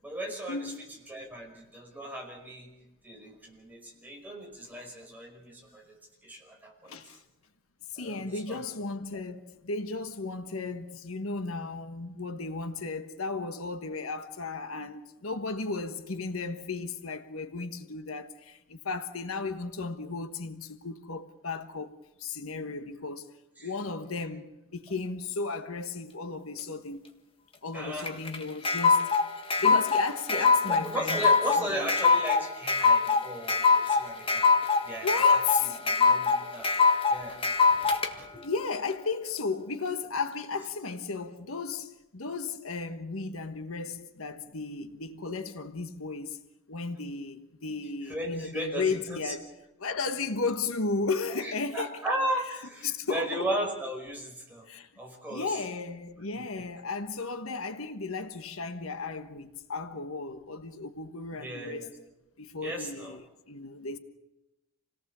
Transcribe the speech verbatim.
But when someone is fit to drive and does not have anything incriminating, then you don't need his license or any means of identification at that point. See, Um, and they just so wanted, they just wanted, you know, now what they wanted. That was all they were after, and nobody was giving them face like we're going to do that. In fact, they now even turned the whole thing to good cop, bad cop scenario because one of them became so aggressive all of a sudden. All of a uh, sudden, he was just because he asked, he asked my most of friend them, most of them to actually like to hide before personally they are active what? in learning that. Yeah. Yeah, I think so because I've been asking myself those those um, weed and the rest that they they collect from these boys when they they When, you know they when does it raid go their to? where does it go to? They're the ones that So will use it now, of course. yeah, yeah, and some of them I think they like to shine their eye with alcohol, all this ogogoro and the Yeah, rest yes. before Yes, no. they you know they